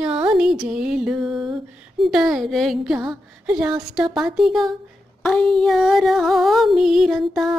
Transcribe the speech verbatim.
యాని jail డైరెక్ట్గా రాష్ట్రపతిగా అయ్యారా మీరంతా.